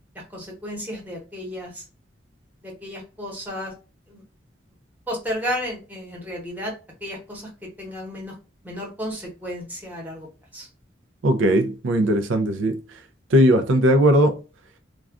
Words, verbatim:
las consecuencias de aquellas, de aquellas cosas, postergar en, en realidad aquellas cosas que tengan menos, menor consecuencia a largo plazo. Ok, muy interesante, sí. Estoy bastante de acuerdo.